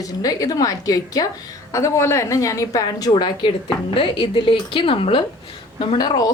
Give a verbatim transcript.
ഇത് മാറ്റി വയ്ക്കുക. അതുപോലെ തന്നെ ഞാൻ ഈ പാൻ ചൂടാക്കി എടുത്തിട്ടുണ്ട്. ഇതിലേക്ക് നമ്മൾ നമ്മുടെ റോസ്റ്റ്